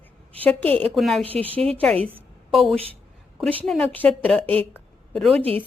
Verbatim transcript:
शके एकोणावीसशे शेहेचाळीस पौष कृष्ण नक्षत्र एक रोजी